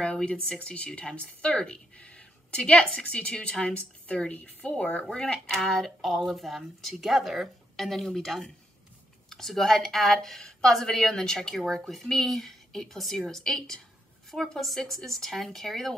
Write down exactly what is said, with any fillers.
we did sixty-two times thirty. To get sixty-two times thirty-four, we're going to add all of them together, and then you'll be done. So go ahead and add, pause the video, and then check your work with me. eight plus zero is eight. four plus six is ten. Carry the